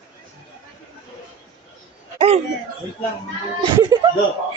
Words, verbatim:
Wait lang.